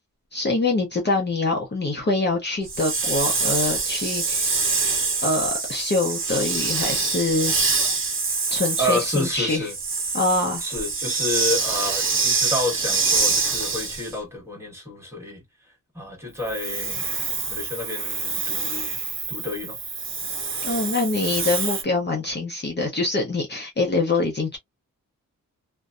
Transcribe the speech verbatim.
是因为你知道你要你会要去德国而去呃修德语，还是纯粹呃，是兴趣是是啊？是，就是呃，已经知道讲说就是会去到德国念书，所以啊、呃就在马来西亚那边读读德语咯。哦，那你的目标蛮清晰的，就是你 A level 已经